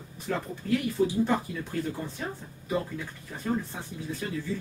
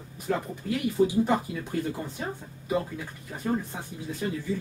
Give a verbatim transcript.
Pour se l'approprier, il faut d'une part qu'il y ait une prise de conscience, donc une explication, une sensibilisation, une vulgarisation.